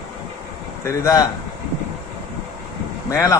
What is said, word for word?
தெரியுதா? மேல